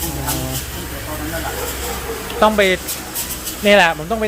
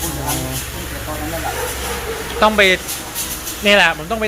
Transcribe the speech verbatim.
ต้องไปนี่แหละผมต้องไป